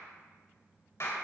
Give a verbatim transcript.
(no speech)